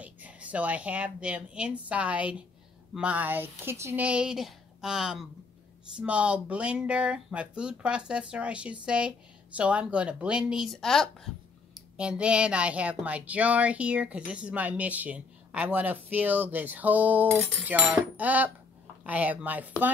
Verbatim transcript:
So I have them inside my KitchenAid um, small blender, my food processor, I should say. So I'm going to blend these up. And then I have my jar here, because this is my mission. I want to fill this whole jar up. I have my fun